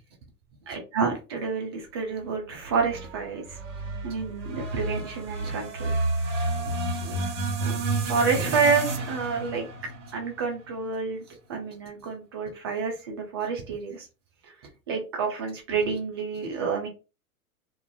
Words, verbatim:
I thought today we'll discuss about forest fires and the prevention and control. Forest fires are like uncontrolled, I mean uncontrolled fires in the forest areas, like often spreading, le- uh, I mean